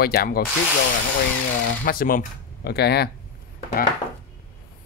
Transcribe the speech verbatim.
quay chậm còn siết vô là nó quay uh, maximum. Ok ha. Đó.